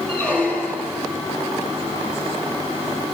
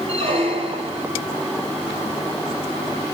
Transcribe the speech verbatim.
(no speech)